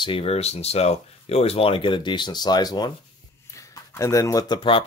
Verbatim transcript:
receivers, and so you always want to get a decent sized one. And then with the proper